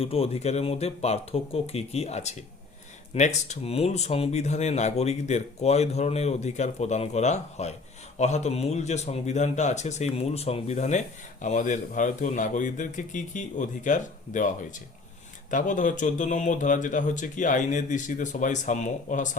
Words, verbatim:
দুটো অধিকারের মধ্যে পার্থক্য কি কি আছে। নেক্সট, মূল সংবিধানে নাগরিকদের কয় ধরনের অধিকার প্রদান করা হয়, অর্থাৎ মূল যে সংবিধানটা আছে সেই মূল সংবিধানে আমাদের ভারতীয় নাগরিকদেরকে কি কি অধিকার দেওয়া হয়েছে। তারপর দেখো চোদ্দ নম্বর ধারা, যেটা হচ্ছে কি আইনের দৃষ্টিতে সবাই সাম্য, অর্থাৎ